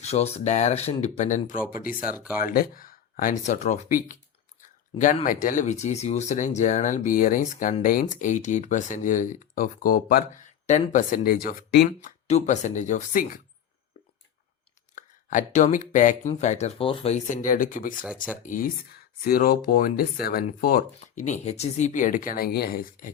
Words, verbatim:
shows direction dependent properties are called anisotropic. Gunmetal, which is used in journal bearings, contains eighty-eight percent of copper, ten percent of tin, two percent of zinc. Atomic packing factor for five centimeter cubic structure is zero point seven four. ഇനി H C P എടുക്കണമെങ്കിൽ